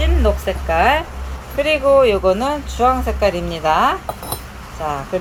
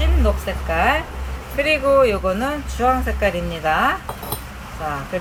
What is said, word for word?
녹색깔, 그리고 요거는 주황 색깔입니다. 자,